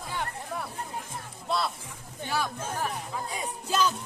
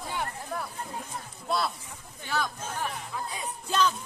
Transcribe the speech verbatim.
Siap, siap. Siap. Siap.